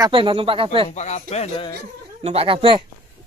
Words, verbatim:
Kabeh numpak kabeh. Numpak kabeh. Numpak kabeh.